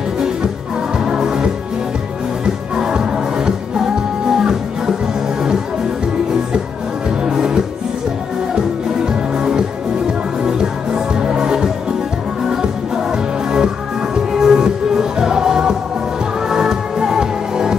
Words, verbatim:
(no speech)